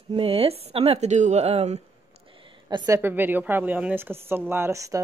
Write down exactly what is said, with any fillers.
Miss. I'm gonna have to do um, a separate video probably on this because it's a lot of stuff.